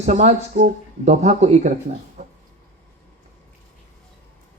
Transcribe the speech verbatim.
समाज को दफा को एक रखना है।